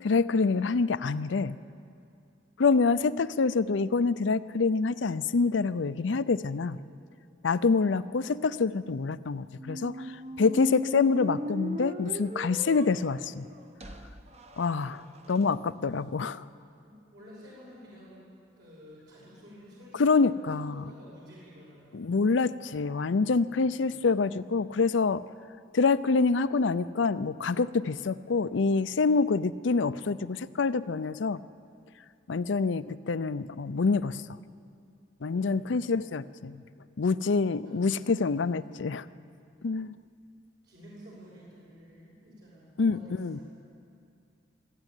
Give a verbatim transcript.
드라이클리닝을 하는 게 아니래. 그러면 세탁소에서도 이거는 드라이클리닝 하지 않습니다라고 얘기를 해야 되잖아. 나도 몰랐고 세탁소에서도 몰랐던 거지. 그래서 베지색 쇠물을 맡겼는데 무슨 갈색이 돼서 왔어. 와, 너무 아깝더라고. 그러니까 몰랐지. 완전 큰 실수해가지고. 그래서 드라이클리닝 하고 나니까 뭐 가격도 비쌌고 이 쇠무 그 느낌이 없어지고 색깔도 변해서 완전히 그때는 어, 못 입었어. 완전 큰 실수였지. 무지, 무식해서 용감했지. 응, 응.